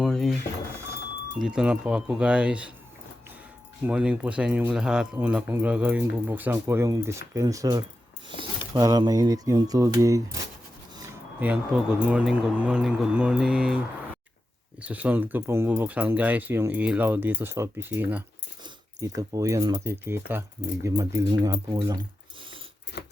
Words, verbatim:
Morning. Dito na po ako guys. Morning po sa inyong lahat. Una kong gagawin, bubuksan ko yung dispenser para mainit yung tubig. Ayan po, good morning, good morning, good morning. Isusunod ko pong bubuksan guys yung ilaw dito sa opisina. Dito po yan makikita. Medyo madilim nga po lang.